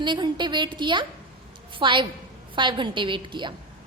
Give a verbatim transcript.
कितने घंटे वेट किया? फाइव फाइव घंटे वेट किया।